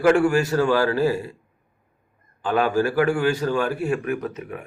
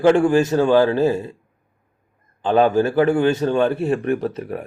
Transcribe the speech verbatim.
వెనకడుగు వేసిన వారినే అలా వెనకడుగు వేసిన వారికి హెబ్రీ పత్రిక రాశారు.